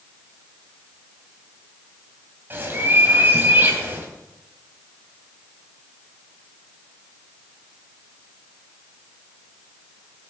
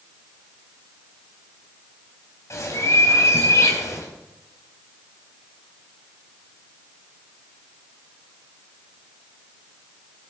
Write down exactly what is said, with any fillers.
(no speech)